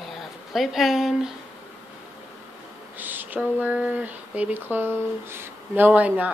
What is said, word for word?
I have a playpen, stroller, baby clothes. No, I'm not